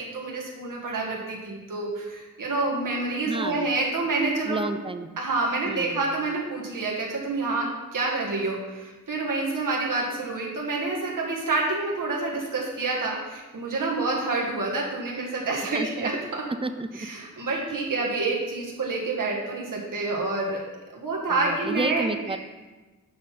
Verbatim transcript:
एक तो मेरे स्कूल में पढ़ा करती थी, तो यू नो मेमोरीज़ वो हाँ, है, तो मैंने चलो लॉन्ग टाइम। हाँ, मैंने हुँ, देखा तो मैंने पूछ लिया कि अच्छा तुम यहाँ क्या कर रही हो? फिर वहीं से हमारी बात शुरू हुई, तो मैंने ऐसे कभी स्टार्टिंग में थोड़ा-सा डिस्कस किया था, मुझे ना बहुत हर्ट हुआ था, तूने मेरे साथ ऐसा किया था। बट ठीक है, अभी एक चीज़ को लेके बैठ तो नहीं सकते और वो था हाँ, कि यही तो मैं मैं कह